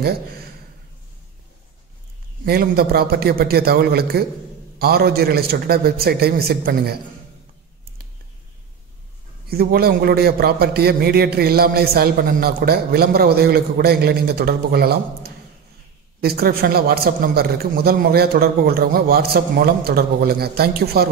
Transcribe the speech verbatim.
மேலும் இந்த ப்ராப்பர்ட்டியை பற்றிய தகவல்களுக்கு ஆர்ஓஜி ரியல் எஸ்டேட்டோட வெப்சைட்டையும் விசிட் பண்ணுங்கள். இதுபோல் உங்களுடைய ப்ராப்பர்ட்டியை மீடியேட்டர் இல்லாமலே சேல் பண்ணணுன்னா கூட விளம்பர உதவிகளுக்கு கூட எங்களை நீங்கள் தொடர்பு கொள்ளலாம். டிஸ்கிரிப்ஷனில் வாட்ஸ்அப் நம்பர் இருக்குது. முதல் முறையாக தொடர்பு கொள்கிறவங்க வாட்ஸ்அப் மூலம் தொடர்பு கொள்ளுங்கள். Thank you for